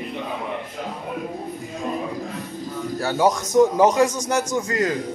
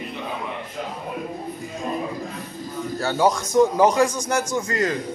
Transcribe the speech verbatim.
Ja, noch, so, noch ist es nicht so viel.